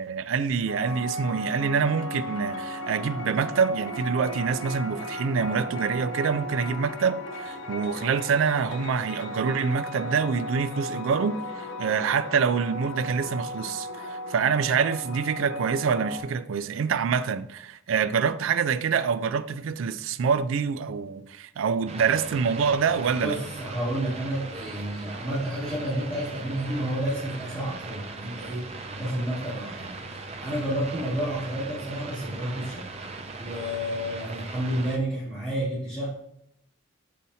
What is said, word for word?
قال لي قال لي اسمه ايه، قال لي ان انا ممكن اجيب مكتب. يعني في دلوقتي ناس مثلا بيبقوا فاتحين مولات تجاريه وكده، ممكن اجيب مكتب وخلال سنه هم هيأجروا لي المكتب ده ويدوني فلوس ايجاره، آه، حتى لو المول ده كان لسه ما خلصش. فانا مش عارف دي فكره كويسه ولا مش فكره كويسه. انت عامه آه، جربت حاجه زي كده، او جربت فكره الاستثمار دي، او او درست الموضوع ده ولا لا؟ بص هقول لك انا يعني عملت حاجه شبه اللي انت عايز تعمله فيه، وهو ليس كاساسا عقاري ان انت ايه تاخد مكتب او حاجه. انا جربت موضوع العقارات ده بصراحه، بس ما جربتش. ويعني الحمد لله نجح معايا، جبت شقه